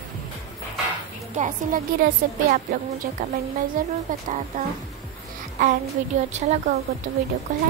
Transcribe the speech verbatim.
कैसी लगी रेसिपी आप लोग मुझे कमेंट में ज़रूर बताना। एंड वीडियो अच्छा लगा होगा तो वीडियो को लाइक